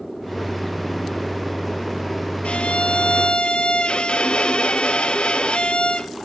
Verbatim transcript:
(no speech)